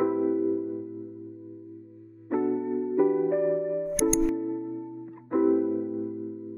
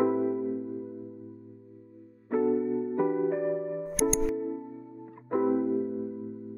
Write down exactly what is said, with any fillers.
(no speech)